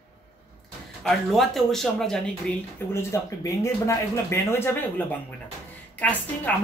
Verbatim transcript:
আর লোহাতে অবশ্যই আমরা জানি গ্রিল, এগুলো যদি আপনি ভেঙে না, এগুলো ব্যান হয়ে যাবে, এগুলো ভাঙবে না। কাস্টিং